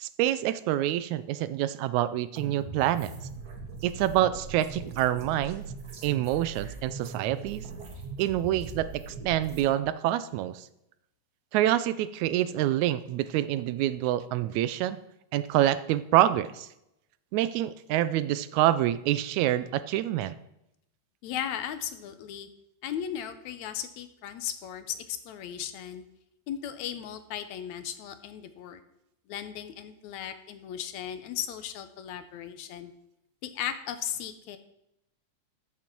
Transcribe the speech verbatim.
Space exploration isn't just about reaching new planets, it's about stretching our minds, emotions, and societies in ways that extend beyond the cosmos. Curiosity creates a link between individual ambition and collective progress, making every discovery a shared achievement. Yeah, absolutely. And you know, curiosity transforms exploration into a multidimensional endeavor, blending intellect, emotion, and social collaboration. The act of seeking